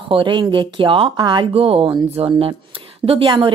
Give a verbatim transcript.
Rengekyo Algo Onzon. Dobbiamo